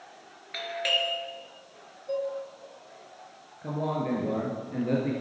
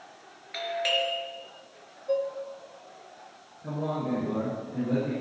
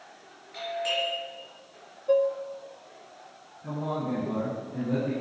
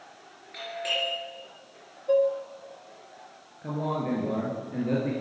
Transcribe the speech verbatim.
Come on then, Var, you're nothing